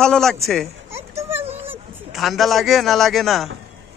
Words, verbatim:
ভালো লাগছে? ঠান্ডা লাগে না লাগে না?